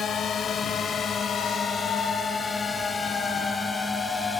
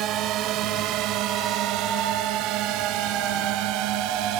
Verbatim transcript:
(no speech)